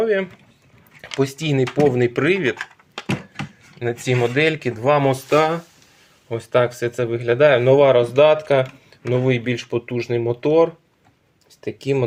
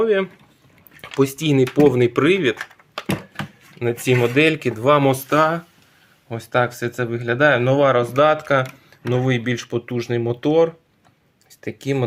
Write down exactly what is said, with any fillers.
Постійний повний привід на ці модельки, два моста. Ось так все це виглядає. Нова роздатка, новий більш потужний мотор. Ось такі